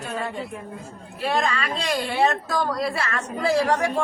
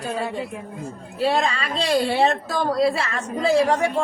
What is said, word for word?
এর আগে হেয়ার তো এই যে আজগুলো এভাবে